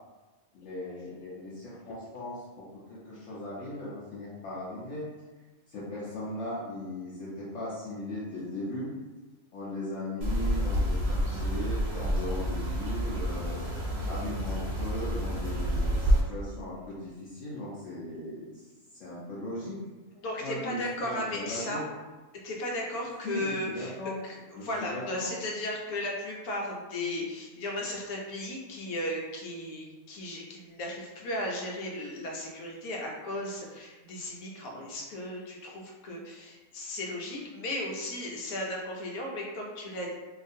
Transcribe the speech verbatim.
Les, les- les circonstances pour que quelque chose arrive, elles vont finir par arriver. Ces personnes-là, ils n'étaient pas assimilés dès le début. On les a mis, on les a poussés en dehors des villes, euh, à vivre entre eux dans des situations un peu difficiles. Donc c'est, c'est un peu logique. Donc Moi, t'es pas d'accord l'histoire de avec ça? l'avion, T'es pas d'accord que, si, je suis euh, d'accord. que- Je suis voilà, euh, d'accord. c'est-à-dire que la plupart des, il y en a certains pays qui euh, qui qui, gé- qui n'arrivent plus à gérer le- la sécurité à cause des immigrants. Est-ce que tu trouves que c'est logique, mais aussi c'est un inconvénient, mais comme tu l'as